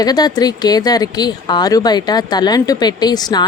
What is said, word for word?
జగదాత్రి కేదార్కి ఆరు బయట తలంటు పెట్టి స్నానం